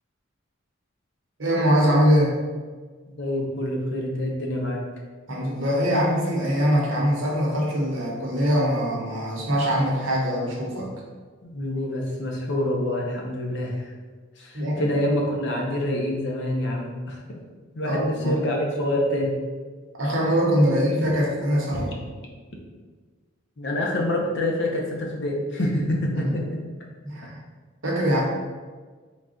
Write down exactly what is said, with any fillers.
ايه يا معاذ عامل ايه؟ زي الفل بخير. انت ايه الدنيا معاك؟ الحمد لله. ايه يا عم، فين ايامك يا عم؟ من ساعة ما دخلت الكلية وانا ما اسمعش عنك حاجة ولا بشوفك. مني بس مسحول والله، الحمد لله. فين ايام ما كنا قاعدين رايقين زمان يا عم. الواحد نفسه اه، يرجع عيل صغير تاني. اخر مرة كنا رايقين فيها كانت في تانية ثانوي. انا اخر مره كنت رايق فيها كانت سته ابتدائي. فاكر يا عم؟